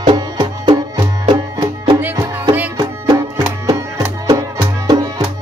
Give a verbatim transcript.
(no speech)